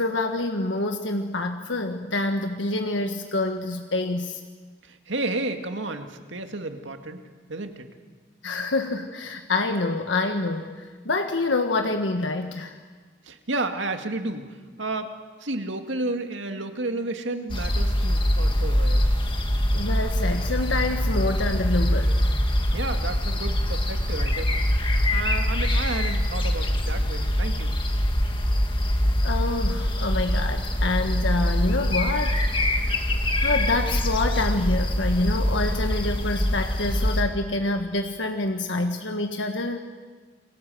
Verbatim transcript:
Probably most impactful than the billionaires going to space. Hey, hey, come on. Space is important, isn't it? I know, I know. But you know what I mean, right? Yeah, I actually do. Uh, see, local uh, local innovation matters too, also here. Well said. Sometimes more than the global. Yeah, that's a good perspective, I guess. Uh, I mean, I hadn't thought about it that way. Thank you. Oh, oh my God. And uh, you know what? Oh, that's what I'm here for, you know, alternative perspectives so that we can have different insights from each other.